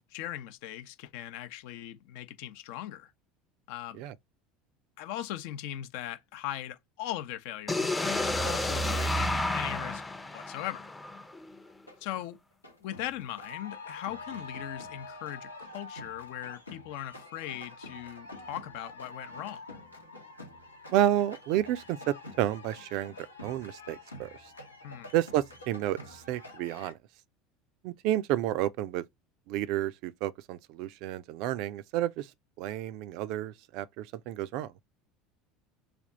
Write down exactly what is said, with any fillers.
sharing mistakes can actually make a team stronger. Um, yeah. I've also seen teams that hide all of their failures any risk whatsoever. So, with that in mind, how can leaders encourage a culture where people aren't afraid to talk about what went wrong? Well, leaders can set the tone by sharing their own mistakes first. Hmm. This lets the team know it's safe to be honest. And teams are more open with leaders who focus on solutions and learning instead of just blaming others after something goes wrong.